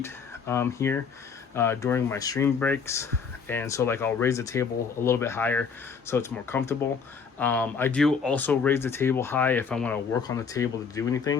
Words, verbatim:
um, here uh, during my stream breaks. And so like I'll raise the table a little bit higher so it's more comfortable. Um, I do also raise the table high if I want to work on the table to do anything.